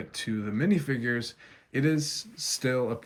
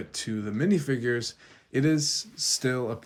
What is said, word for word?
To the minifigures, it is still a